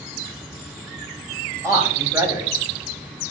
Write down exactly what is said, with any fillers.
Ah, you graduated.